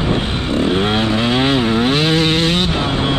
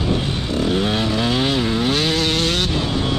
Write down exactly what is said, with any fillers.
(no speech)